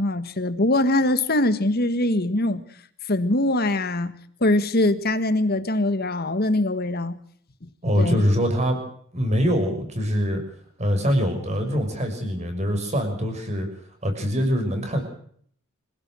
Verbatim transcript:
很好吃的。不过它的蒜的形式是以那种粉末呀，或者是加在那个酱油里边儿熬的那个味道。哦，就对，是说它没有，就是呃，像有的这种菜系里面，就是蒜都是呃直接就是能看，